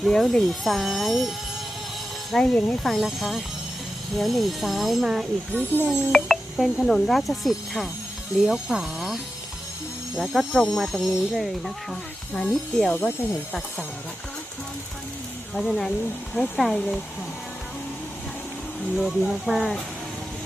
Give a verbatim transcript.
เลี้ยวหนึ่งซ้ายไล่เรียงให้ฟังนะคะเลี้ยวหนึ่งซ้ายมาอีกนิดนึงเป็นถนนราชสิทธิ์ค่ะเลี้ยวขวาแล้วก็ตรงมาตรงนี้เลยนะคะมานิดเดียวก็จะเห็นปากซอยแล้วเพราะฉะนั้นไม่ไกลเลยค่ะเรือดีมากๆ